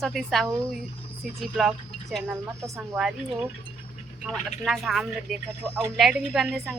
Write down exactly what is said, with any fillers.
सती Sahu CG blog channel में। तो संगवारी हो हम अपना घाम देखत हो और लाइट भी बंद है।